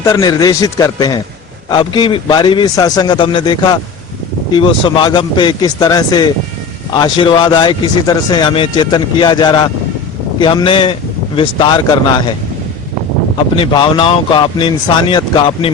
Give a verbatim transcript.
तर निर्देशित करते हैं। अब की बारी भी साथ संगत हमने देखा कि वो समागम पे किस तरह से आशीर्वाद आए, किसी तरह से हमें चेतन किया जा रहा कि हमने विस्तार करना है अपनी भावनाओं का, अपनी इंसानियत का, अपनी